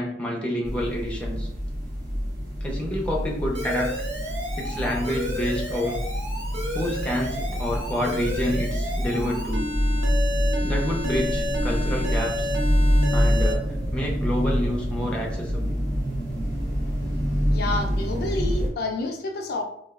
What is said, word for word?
and multilingual editions. A single copy could adapt its language based on who scans it or what region it's delivered to. That would bridge cultural gaps and uh, make global news more accessible. Yeah, globally, uh, newspapers